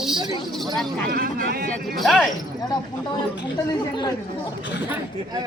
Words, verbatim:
புண்டை புண்டை